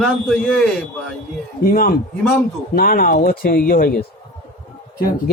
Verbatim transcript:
ইমাম তো ইয়ে ইমাম ইমাম তো না না ও ইয়ে হয়ে গেছে